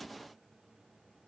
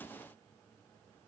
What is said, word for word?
(no speech)